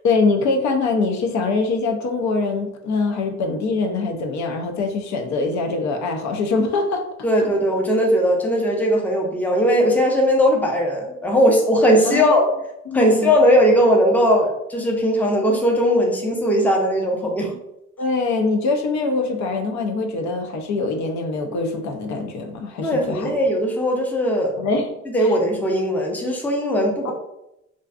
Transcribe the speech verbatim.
对，你可以看看你是想认识一下中国人，嗯，还是本地人呢，还是怎么样，然后再去选择一下这个爱好是什么。对对对，我真的觉得，真的觉得这个很有必要，因为我现在身边都是白人，然后我我很希望，很希望能有一个我能够，就是平常能够说中文倾诉一下的那种朋友。对，你觉得身边如果是白人的话，你会觉得还是有一点点没有归属感的感觉吗？还是对，就还很累，有的时候就是，哎，就得我得说英文，其实说英文不